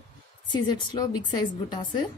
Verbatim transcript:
సీజెట్స్ లో big size బుటాస్